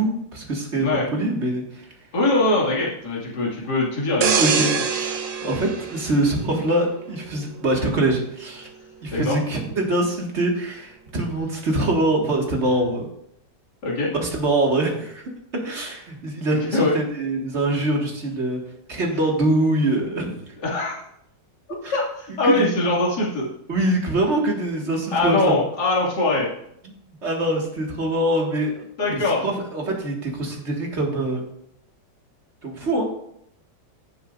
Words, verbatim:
parce que ce serait ouais. poli, mais... Oui, non, non, t'inquiète, tu peux, tu peux tout dire. Okay. En fait, ce, ce prof-là, il faisait... Bah, j'étais au collège. Il faisait que d'insulter tout le monde, c'était trop marrant. Enfin, c'était marrant. Ok. Bah, c'était marrant, en vrai. Il a dit sortait ouais. des, des injures du style euh, crème d'andouille. Ah oui, ce genre d'insultes. Oui, vraiment que des insultes ah comme non. ça. Ah l'enfoiré. Ah non, c'était trop marrant, mais... D'accord. En fait, il était considéré comme... Euh... comme fou, hein.